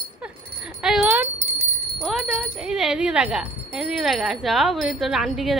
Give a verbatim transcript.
এই ওর ওর এইদিকে দেখা এইদিকে দেখা সব এই তোর আন্টিকে